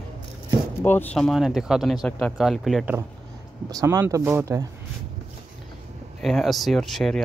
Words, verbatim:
बहुत सामान है, दिखा तो नहीं सकता। कैलकुलेटर, सामान तो बहुत है। यह अस्सी और छः